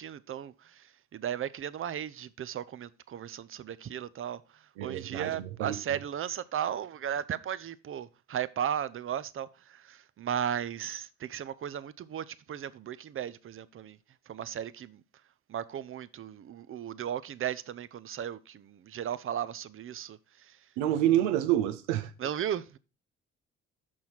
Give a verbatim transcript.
assistindo, então... E daí vai criando uma rede de pessoal conversando sobre aquilo e tal. É Hoje em dia, a série lança tal, a galera até pode, pô, hypar o negócio e tal. Mas tem que ser uma coisa muito boa, tipo, por exemplo, Breaking Bad, por exemplo, pra mim. Foi uma série que marcou muito. O, o The Walking Dead também, quando saiu, que geral falava sobre isso. Não vi nenhuma das duas. Não viu?